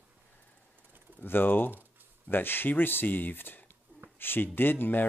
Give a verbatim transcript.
Though that she received, she did merit